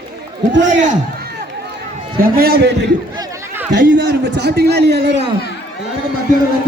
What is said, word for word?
முத்துவாரியா செம்மையா போயிட்டு இருக்கு. கைதான் நம்ம சாப்பிட்டீங்களா இல்லையா? எல்லாரும் எல்லாருக்கும் மத்தியோட